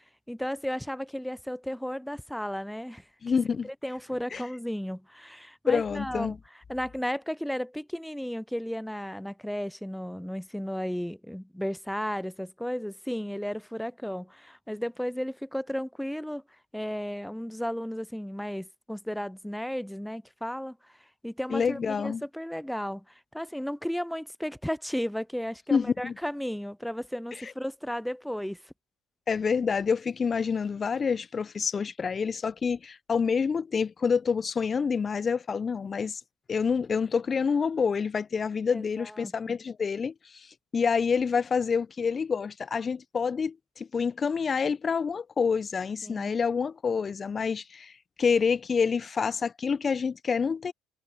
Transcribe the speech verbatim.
Então, assim, eu achava que ele ia ser o terror da sala, né, que sempre tem um furacãozinho. Mas Pronto. não, na na época que ele era pequenininho, que ele ia na na creche, no no ensino aí, berçário, essas coisas, sim, ele era o furacão. Mas depois ele ficou tranquilo, eh, um dos alunos, assim, mais considerados nerds, né, que falam, e tem uma turminha Legal. super legal. Então, assim, não cria muita expectativa, que acho que é o melhor caminho pra você não se frustrar depois. É verdade, eu fico imaginando várias profissões para ele, só que ao mesmo tempo, quando eu estou sonhando demais, aí eu falo: "Não, mas eu não eu não estou criando um robô, ele vai ter a vida dele, os Exato. pensamentos dele, e aí ele vai fazer o que ele gosta". A gente pode, tipo, encaminhar ele para alguma coisa, ensinar Sim. ele alguma coisa, mas querer que ele faça aquilo que a gente quer, não tem